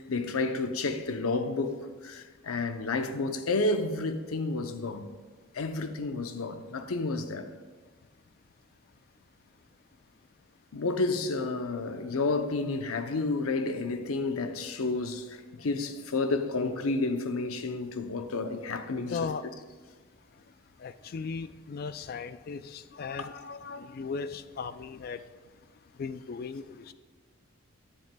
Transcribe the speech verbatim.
They tried to check the logbook and lifeboats. Everything was gone. Everything was gone. Nothing was there. What is uh, your opinion? Have you read anything that shows, gives further concrete information to what are the happenings of The this? actually the scientists and U S Army had been doing